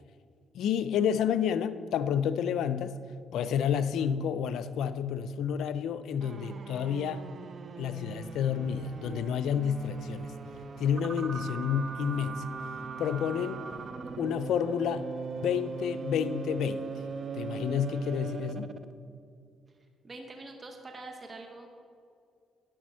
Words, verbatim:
Y en esa mañana, tan pronto te levantas, puede ser a las cinco o a las cuatro, pero es un horario en donde todavía la ciudad esté dormida, donde no hayan distracciones. Tiene una bendición in- inmensa. Proponen una fórmula veinte veinte veinte. ¿Te imaginas qué quiere decir eso? Veinte minutos para hacer algo